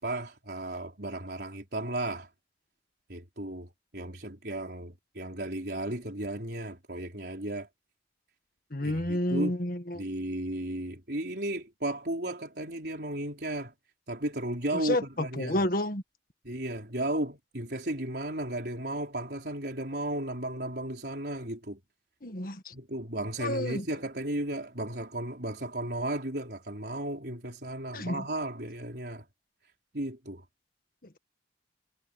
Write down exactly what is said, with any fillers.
apa eh, barang-barang hitam lah itu yang bisa yang yang gali-gali kerjaannya proyeknya aja kayak gitu di Hmm, ini Papua katanya dia mau ngincar tapi terlalu jauh buset, katanya. Papua dong. Iya, jauh. Investnya gimana? Nggak ada yang mau. Pantasan nggak ada yang mau nambang-nambang di sana gitu. Itu bangsa Indonesia katanya juga bangsa kon bangsa Konoha juga nggak akan mau invest sana. Mahal biayanya. Gitu.